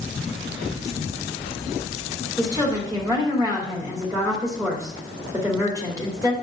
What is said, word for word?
His children came running around him as he got off his horse, but the merchant, instead